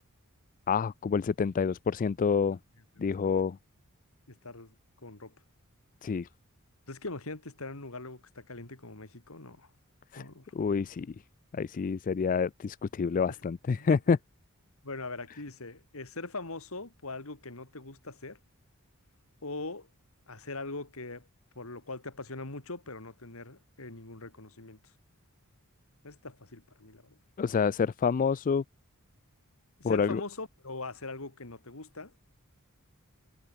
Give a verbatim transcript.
Ah, como el setenta y dos por ciento dijo, estar con ropa. sí, Entonces que imagínate estar en un lugar luego que está caliente como México, no, horror. uy, sí, ahí sí sería discutible bastante. Bueno, a ver, aquí dice, ¿es ser famoso por algo que no te gusta hacer o hacer algo que por lo cual te apasiona mucho, pero no tener eh, ningún reconocimiento? Está fácil para mí, la verdad. O sea, ser famoso por Ser algo, famoso, pero hacer algo que no te gusta,